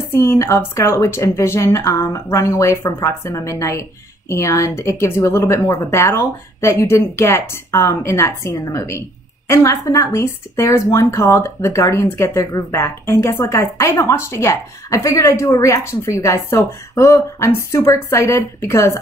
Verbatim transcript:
scene of Scarlet Witch and Vision um, running away from Proxima Midnight, and it gives you a little bit more of a battle that you didn't get um, in that scene in the movie. And last but not least, there's one called The Guardians Get Their Groove Back. And guess what, guys? I haven't watched it yet. I figured I'd do a reaction for you guys. So, oh, I'm super excited because